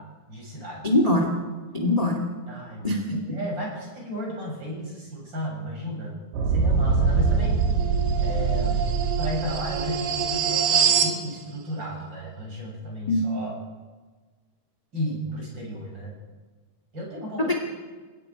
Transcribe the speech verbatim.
Embora, embora. Ai, é, vai para o exterior de uma vez, assim, sabe, imagina, seria massa, né, mas também, eh, pra ir pra lá eu vejo que tem que ser um negócio bem estruturado, né, não adianta também só ir para o exterior, né. Eu tenho uma Eu von tenho